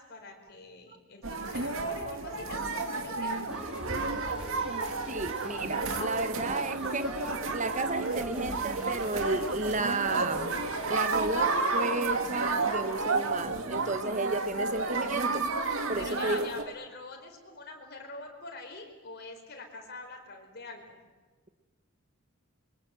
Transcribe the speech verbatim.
para que... Sí, mira, la verdad es que la casa es inteligente, pero la, la robot fue hecha de un ser humano, entonces ella tiene sentimientos, por eso te digo. ¿Pero el robot es como una mujer robot por ahí o es que la casa habla a través de algo?